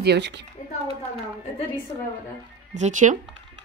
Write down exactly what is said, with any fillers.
Девочки. Это вот она, это рисовая вода. Зачем?